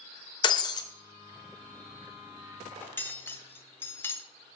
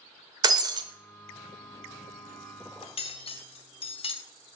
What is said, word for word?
(no speech)